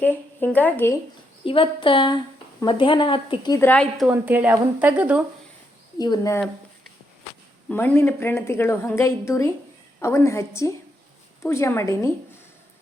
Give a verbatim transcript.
Okay. ಹೀಗಾಗಿ ಇವತ್ತು ಮಧ್ಯಾಹ್ನ ತಿಕ್ಕಿದ್ರಾಯ್ತು ಅಂಥೇಳಿ ಅವನ್ನ ತೆಗೆದು ಇವನ್ನ ಮಣ್ಣಿನ ಪ್ರಣತಿಗಳು ಹಂಗೆ ಇದ್ದು ರೀ ಅವನ್ನ ಹಚ್ಚಿ ಪೂಜೆ ಮಾಡೀನಿ.